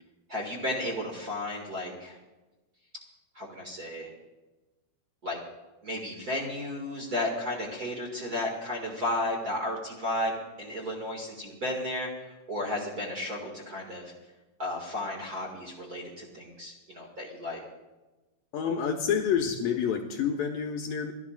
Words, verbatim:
Have you been able to find like how can I say like maybe venues that kind of cater to that kind of vibe, that artsy vibe in Illinois since you've been there, or has it been a struggle to kind of uh, find hobbies related to things you know that you like? Um, I'd say there's maybe like two venues near